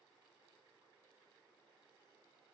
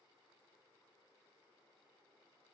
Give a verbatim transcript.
(no speech)